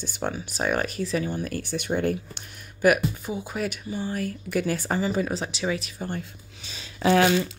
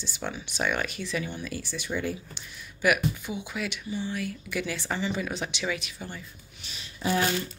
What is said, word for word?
this one, so like he's the only one that eats this really. But four quid, my goodness. I remember when it was like two eighty-five. Um,